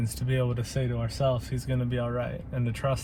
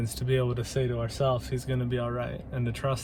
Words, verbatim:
to be able to say to ourselves, he's going to be all right, and to trust